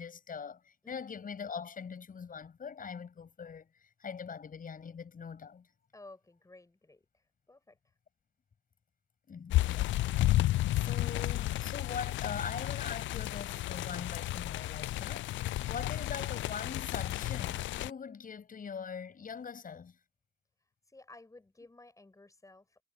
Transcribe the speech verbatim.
Just uh, you know, give me the option to choose one food, I would go for Hyderabadi biryani with no doubt. Okay, great, great. Perfect. Mhm. So, so what uh, I will ask you this one question here, like, you know, what is that one suggestion you would give to your younger self? See, I would give my younger self